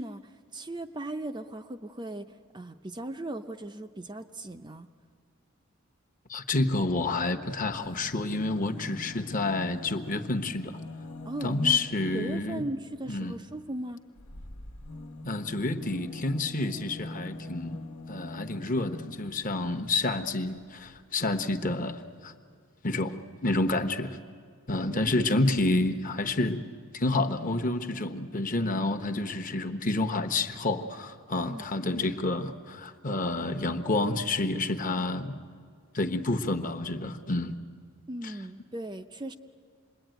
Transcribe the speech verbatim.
呢，七月八月的话，会不会呃比较热，或者是说比较挤呢？这个我还不太好说，因为我只是在九月份去的，哦，当那九月时，份去的时候嗯舒服吗？嗯，九月底天气其实还挺呃还挺热的，就像夏季夏季的那种那种感觉，嗯，但是整体还是挺好的。欧洲这种本身南欧它就是这种地中海气候啊，它的这个呃阳光其实也是它的一部分吧，我觉得，嗯。嗯，对，确实。